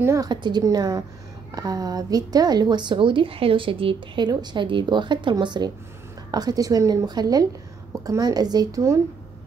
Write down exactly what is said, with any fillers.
هنا اخذت جبنه آه فيتا اللي هو السعودي، حلو شديد حلو شديد. واخذت المصري، اخذت شوي من المخلل وكمان الزيتون